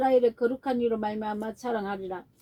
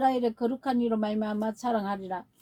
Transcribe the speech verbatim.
이스라엘의 거룩한 이로 말미암아 자랑하리라.